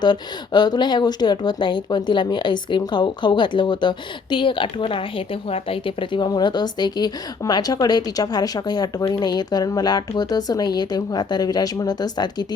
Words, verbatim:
तर तुला ह्या गोष्टी आठवत नाहीत, पण तिला मी आईस्क्रीम खाऊ खाऊ घातलं होतं, ती एक आठवण आहे. तेव्हा आता इथे प्रतिभा म्हणत असते की माझ्याकडे तिच्या फारशा काही आठवणी नाही आहेत, कारण मला आठवतच नाही आहे. तेव्हा आता रविराज म्हणत असतात की ती